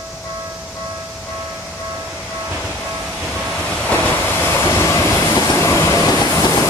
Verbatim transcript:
(no speech)